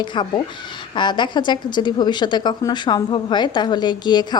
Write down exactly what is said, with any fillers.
খাবো। দেখা যাক যদি ভবিষ্যতে কখনো সম্ভব হয় তাহলে গিয়ে খাওয়া